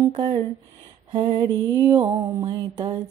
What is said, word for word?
हरि ओम तत्सत्।